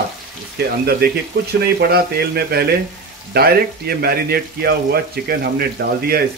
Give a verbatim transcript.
इसके अंदर देखिए कुछ नहीं पड़ा तेल में, पहले डायरेक्ट ये मैरिनेट किया हुआ चिकन हमने डाल दिया।